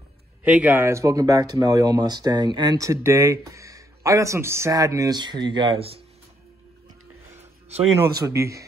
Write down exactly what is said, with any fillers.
Hey guys, welcome back to Melly Mustang, and today I got some sad news for you guys. So you know this would be